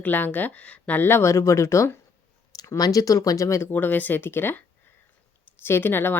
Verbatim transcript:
இருக்கலாங்க. நல்லா வறுபடட்டும். மஞ்சத்தூள் கொஞ்சமாக இது கூடவே சேர்த்திக்கிறேன். சேர்த்து நல்லா